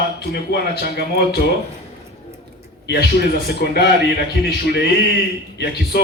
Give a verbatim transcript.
Tumekuwa na changamoto ya shule za sekondari, lakini shule hii ya Kisoko